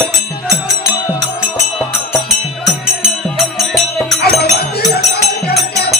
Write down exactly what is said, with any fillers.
I'm